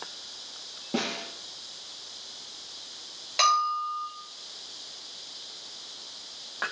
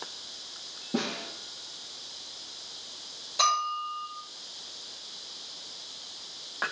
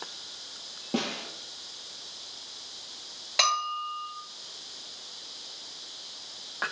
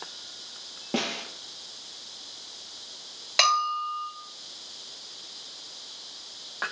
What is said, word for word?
(no speech)